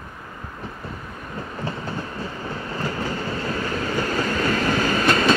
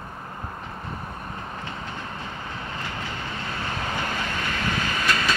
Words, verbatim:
(no speech)